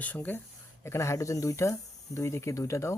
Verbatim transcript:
সঙ্গে এখানে হাইড্রোজেন দুইটা, দুই দিকে দুইটা দাও,